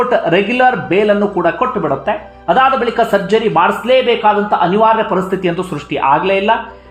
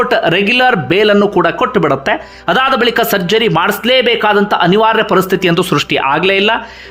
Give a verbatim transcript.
Court regular bale ಅನ್ನು ಕೂಡ ಕೊಟ್ಟು ಬಿಡುತ್ತೆ. ಅದಾದ ಬಳಿಕ ಸರ್ಜರಿ ಮಾಡಿಸಲೇಬೇಕಾದಂಥ ಅನಿವಾರ್ಯ ಪರಿಸ್ಥಿತಿ ಅಂತೂ ಸೃಷ್ಟಿ ಆಗಲೇ ಇಲ್ಲ.